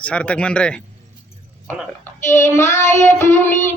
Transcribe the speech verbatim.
सार्थक म्हण रे.